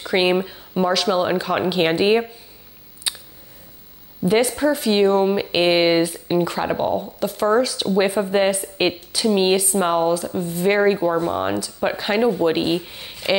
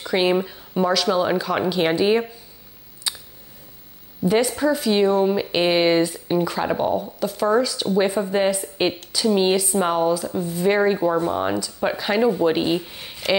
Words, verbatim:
cream, marshmallow, and cotton candy. This perfume is incredible. The first whiff of this, it to me smells very gourmand, but kind of woody.